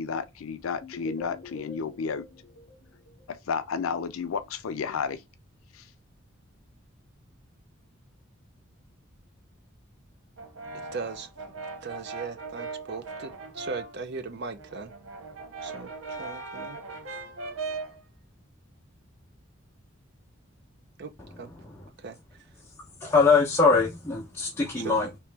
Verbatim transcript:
that creed, that tree and that tree, and you'll be out. If that analogy works for you, Harry. It does. It does, yeah. Thanks, Paul. Did, sorry, I heard a mic then. So, try again. Oh, oh, okay. Hello, sorry. Sticky mic.